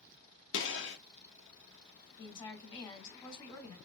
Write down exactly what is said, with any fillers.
The entire command was reorganized.